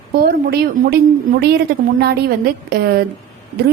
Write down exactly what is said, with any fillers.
போர் முடி முடி முடியறதுக்கு முன்னாடி வந்து